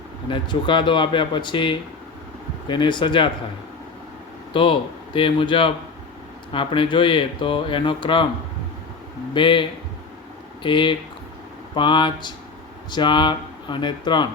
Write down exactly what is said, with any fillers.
અને ચુકાદો આપ્યા પછી તેને સજા થાય તો તે મુજબ આપણે જોઈએ તો એનો ક્રમ બે, એક, પાંચ, ચાર અને ત્રણ